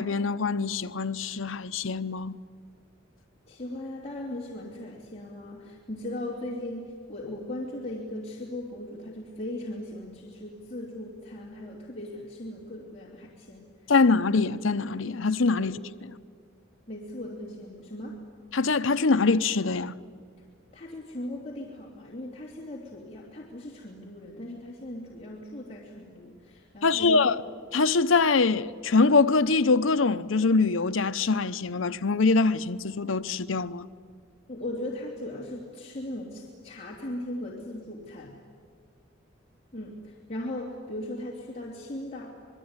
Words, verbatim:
这边的话，你喜欢吃海鲜吗？喜欢呀，当然很喜欢吃海鲜啦。你知道最近我我关注的一个吃播博主，他就非常喜欢吃吃自助餐，还有特别喜欢吃那种各种各样的海鲜。在哪里呀？在哪里呀？他去哪里吃的呀？每次我都很喜欢什么？他在他去哪里吃的呀？他就全国各地跑嘛，因为他现在主要他不是成都人，但是他现在主要住在成都，然他是后他是在全国各地就各种就是旅游家吃海鲜吗？把全国各地的海鲜自助都吃掉吗？我觉得他主要是吃那种茶餐厅和自助餐。嗯，然后比如说他去到青岛，